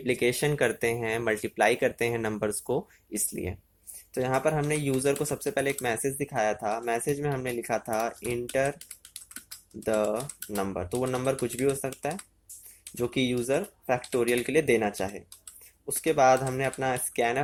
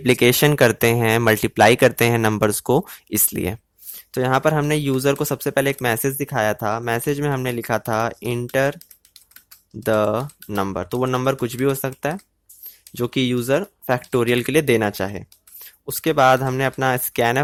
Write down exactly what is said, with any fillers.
Multiplication करते हैं, multiply करते हैं नंबर्स को, इसलिए। तो यहाँ पर हमने यूज़र को सबसे पहले एक मैसेज दिखाया था। मैसेज में हमने लिखा था इंटर द नंबर, तो वो नंबर कुछ भी हो सकता है जो कि यूज़र फैक्टोरियल के लिए देना चाहे। उसके बाद हमने अपना स्कैनफ